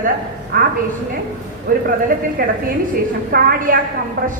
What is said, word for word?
ആ പേഷ്യന്റിനെ ഒരു പ്രതലത്തിൽ കിടത്തിയതിനു ശേഷം കാർഡിയാക് കംപ്രഷൻ